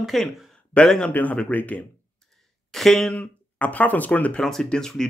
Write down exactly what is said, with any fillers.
Kane. Bellingham didn't have a great game. Kane, apart from scoring the penalty, didn't really